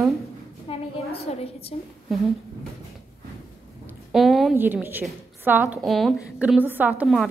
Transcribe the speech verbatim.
Mən yirmi sonra keçim. on iyirmi iki. Saat on. Qırmızı saatda mavi